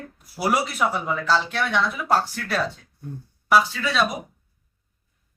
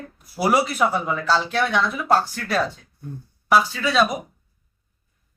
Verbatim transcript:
হলো কি সকালবেলা, কালকে আমি জানা ছিল পার্কস্ট্রিটে আছে, পার্কস্ট্রিটে যাবো,